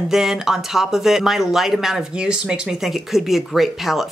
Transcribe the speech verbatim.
And then on top of it, my light amount of use makes me think it could be a great palette